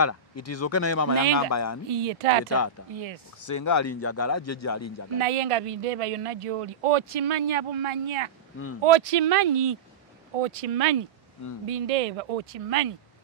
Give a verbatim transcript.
Ala, it is okay naye mama yangamba yani. Iye tata. Yes. Senga alinjagala jeje alinjagala. Naye nga bindeba yonna gyoli. Okimanya bumanya. Mm. Okimanyi. Okimanyi. Mm. Bindeba okimanyi.